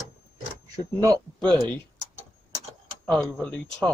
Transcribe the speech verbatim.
should not be overly tight.